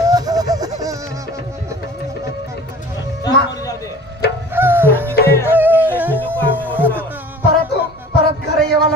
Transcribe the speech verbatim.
परत परत घरी येवा